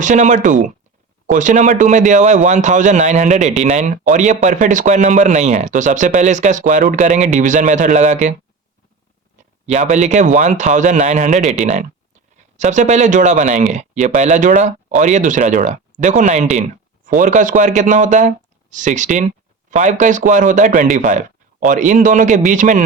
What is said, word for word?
Question number two question number two में दिया हुआ है one thousand nine hundred eighty nine और ये परफेक्ट स्क्वायर नंबर नहीं है, तो सबसे पहले इसका स्क्वायर रूट करेंगे डिवीजन मेथड लगा के। यहाँ पे लिखे one thousand nine hundred eighty nine. सबसे पहले जोड़ा बनाएंगे, ये पहला जोड़ा और ये दूसरा जोड़ा। देखो नाइनटीन, फोर का स्क्वायर कितना होता है सिक्सटीन, फाइव का स्क्वायर होता है ट्वेंटी फाइव और इन दोनों के बीच में